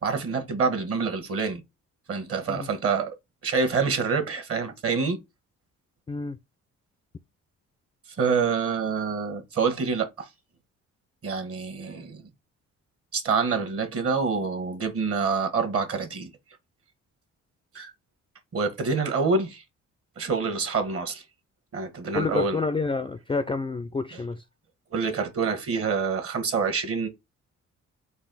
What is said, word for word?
عارف انها بتتباع بالمبلغ الفلاني، فانت ف- مم. فانت شايف هامش الربح، فاهم فاهمني؟ مم. ف... فقلت لي لا، يعني استعنا بالله كده وجبنا اربع كراتين، وابتدينا الاول شغل لاصحابنا اصلا، يعني ابتدينا كل الاول. كرتونة ليها فيها كام كوتش مثلا؟ كل كرتونة فيها خمسة وعشرين